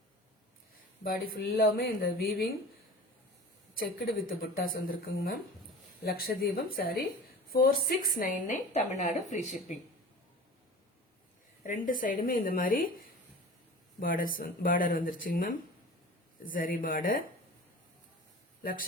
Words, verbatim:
பாடி ஃபுல்லாவுமே இந்த weaving checked with புட்டாஸ் வந்திருக்குங்க ma'am. லக்ஷதீபம் sorry four six nine nine Tamil Nadu free shipping. ரெண்டு சைடுமே இந்த மாதிரி பார்டர்ஸ் பார்டர் வந்துருச்சுங்க மேம். ஜரி பார்டர். லக்ஷ